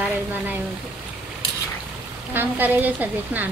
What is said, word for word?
बनाए होंगे काम करे जैसा देखना।